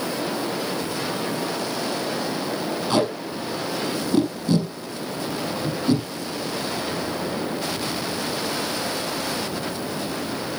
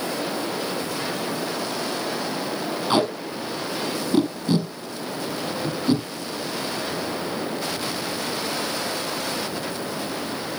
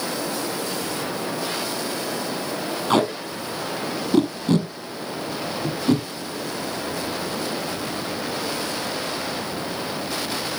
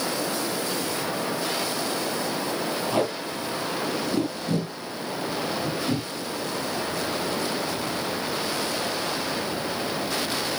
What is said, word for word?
(no speech)